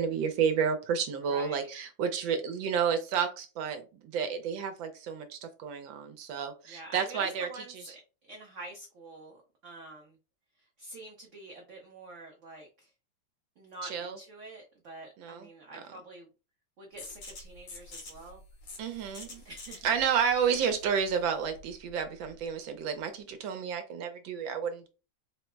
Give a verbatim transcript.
gonna be your favorite or personable, like, Right. which re you know, it sucks, but they they have, like, so much stuff going on, so Yeah, I that's why noticed there the are ones teachers I in high school, um, seem to be a bit more, like, not chill? into it, but, I No? mean, I Oh. probably would get sick of teenagers as well. Mhm. I know, I always hear stories about, like, these people that become famous and be like, "My teacher told me I can never do it, I wouldn't"